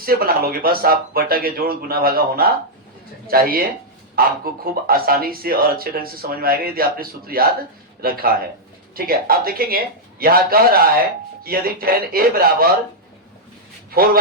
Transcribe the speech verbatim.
से बना लोगे, बस आप बटा के जोड़ गुना भागा होना चाहिए। आपको खूब आसानी से और अच्छे ढंग से समझ में आएगा यदि आपने सूत्र याद रखा है। ठीक है, आप देखेंगे यहाँ कह रहा है कि यदि टेन ए बराबर फोर